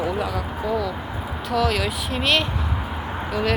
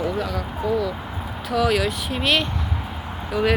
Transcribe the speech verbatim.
올라갔고 더 열심히